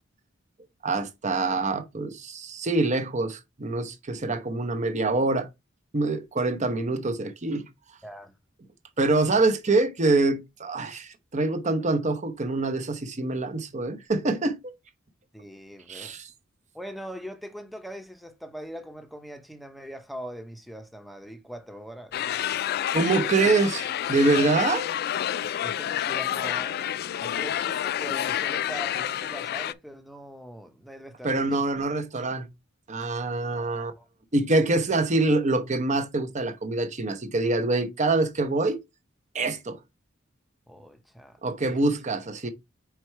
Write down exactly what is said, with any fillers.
hasta, pues sí, lejos, no sé qué será como una media hora, me- cuarenta minutos de aquí. Ya. Pero ¿sabes qué? Que ay, traigo tanto antojo que en una de esas sí sí me lanzo, ¿eh? Sí, pues. Bueno, yo te cuento que a veces hasta para ir a comer comida china me he viajado de mi ciudad hasta Madrid cuatro horas. ¿Cómo crees? ¿De verdad? Es una ciudad no. Aquí hay sitios que solo para películas, ¿sabes? Pero no, no hay Pero restaurantes no, no chinos. restaurante. Ah, No. ¿y qué, qué es así lo que más te gusta de la comida china? Así que digas, güey, cada vez que voy, esto. Ocha. O que buscas, así.